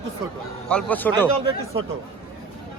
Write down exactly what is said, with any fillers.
ছোট, অল্প ছোট, অল্প একটু ছোট।